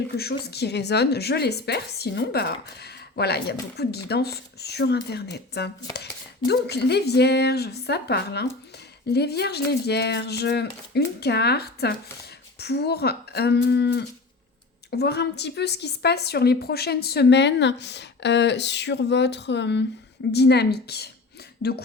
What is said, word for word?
quelque chose qui résonne, je l'espère. Sinon, bah voilà, il y a beaucoup de guidance sur Internet. Donc, les vierges, ça parle. Hein. Les vierges, les vierges, une carte pour euh, voir un petit peu ce qui se passe sur les prochaines semaines euh, sur votre euh, dynamique de couple.